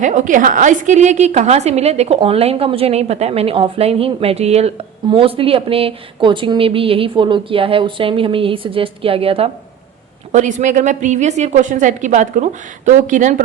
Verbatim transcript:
है। ओके हाँ, इसके लिए कि कहाँ से मिले, देखो ऑनलाइन का मुझे नहीं पता है, मैंने ऑफलाइन ही मटेरियल मोस्टली अपने कोचिंग में भी यही फॉलो किया है, उस टाइम भी हमें यही सजेस्ट किया गया था। और इसमें अगर मैं प्रीवियस ईयर क्वेश्चन सेट की बात करूं तो किरण